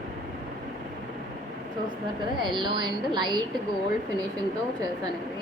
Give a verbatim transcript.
చూస్తున్నారు కదా, yellow and light gold ఫినిషింగ్తో చేశాను ఇది.